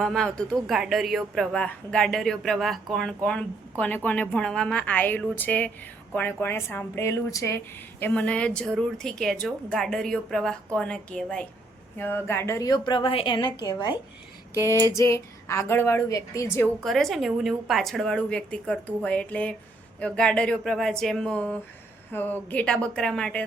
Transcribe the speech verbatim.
ભણવામાં આવતું હતું ગાડરિયો પ્રવાહ ગાડરિયો પ્રવાહ કોણ કોણ કોને કોને ભણવામાં આવેલું છે, કોણે કોણે સાંભળેલું છે એ મને જરૂરથી કહેજો. ગાડરિયો પ્રવાહ કોને કહેવાય? ગાડરિયો પ્રવાહ એને કહેવાય કે જે આગળવાળું વ્યક્તિ જેવું કરે છે ને એવું ને એવું પાછળવાળું વ્યક્તિ કરતું હોય. એટલે ગાડરિયો પ્રવાહ જેમ ઘેટા બકરા માટે